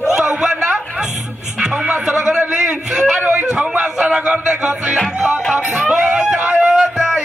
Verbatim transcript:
तौबा ना छौमा सर करे ली अरे ओई छौमा सर कर दे खसिया खत्म हो जाए